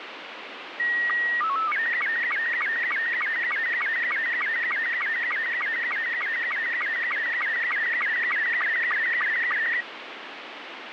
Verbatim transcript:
(no speech)